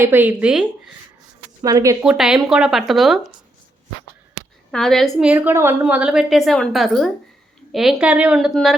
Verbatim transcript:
అయిపోయింది, మనకి ఎక్కువ టైం కూడా పట్టదు. నాకు తెలిసి మీరు కూడా వంట మొదలు పెట్టేసే ఉంటారు. ఏం కర్రీ వండుతున్నారు